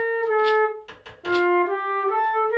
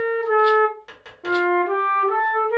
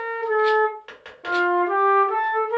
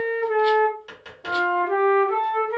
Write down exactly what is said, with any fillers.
(no speech)